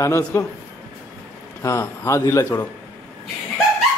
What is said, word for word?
जानो उसको। हाँ हाथ ढीला छोड़ो।